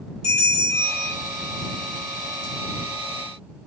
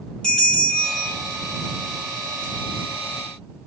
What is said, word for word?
(no speech)